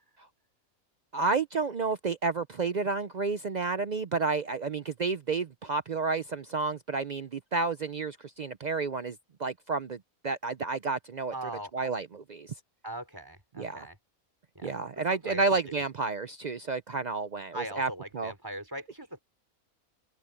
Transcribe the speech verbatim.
I don't know if they ever played it on Grey's Anatomy, but I I I mean, 'cause they've they've popularized some songs, but I mean, the Thousand Years Christina Perri one is, like, from the that I I got to know it through the Oh. Twilight movies. Okay, Yeah. okay. Yeah, Yeah, and that's I d very and I like interesting. vampires too, so it kinda all went, it I was also like apropos. vampires, right? Here's the